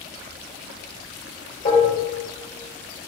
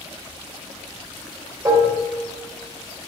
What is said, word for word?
(no speech)